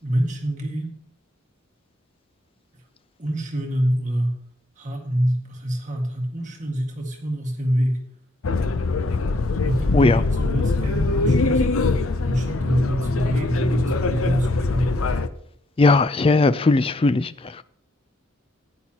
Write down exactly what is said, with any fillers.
Menschen gehen, unschönen oder harten, was heißt hart, halt unschönen Situationen aus dem Weg. Und Oh ja. so was Ja, ja, ja, fühle ich, fühle ich.